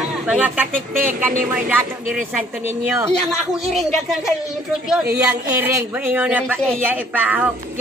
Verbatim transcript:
Mga katiktik, kani mo idato diri santo ninyo. Iyang akong iring, daghang kayo introduce. Iyang iring, ingon na pa iya ipahok.